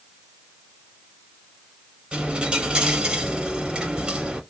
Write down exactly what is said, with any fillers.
(no speech)